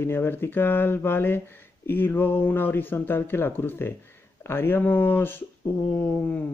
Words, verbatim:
línea vertical, ¿vale? Y luego una horizontal que la cruce. Haríamos un,